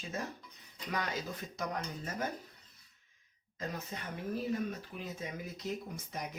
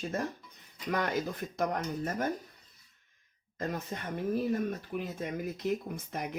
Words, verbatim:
كده مع اضافه طبعا اللبن. نصيحه مني لما تكوني هتعملي كيك ومستعجله